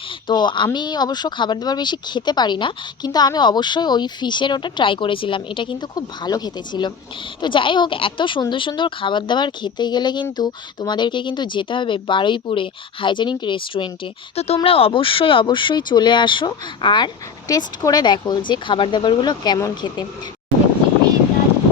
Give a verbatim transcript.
তো আমি অবশ্য খাবার দাবার বেশি খেতে পারি না, কিন্তু আমি অবশ্যই ওই ফিশের ওটা ট্রাই করেছিলাম, এটা কিন্তু খুব ভালো খেতে ছিল। তো যাই হোক, এত সুন্দর সুন্দর খাবার দাবার খেতে গেলে কিন্তু তোমাদেরকে কিন্তু যেতে হবে বারুইপুরে হাইজেনিক রেস্টুরেন্টে। তো তোমরা অবশ্যই অবশ্যই চলে আসো আর টেস্ট করে দেখো যে খাবার দাবারগুলো কেমন খেতে।